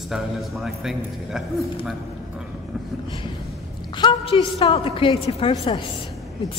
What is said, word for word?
Stone is my thing, you know. How do you start the creative process?